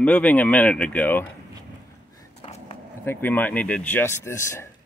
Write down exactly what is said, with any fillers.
Moving a minute ago, I think we might need to adjust this